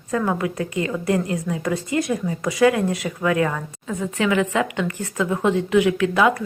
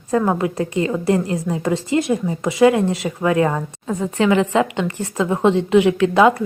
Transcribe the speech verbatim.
Це, мабуть, такий один із найпростіших, найпоширеніших варіантів. За цим рецептом тісто виходить дуже піддатливе.